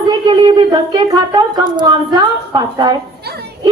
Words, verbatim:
के लिए भी धक्के खाता है, कम मुआवजा पाता है।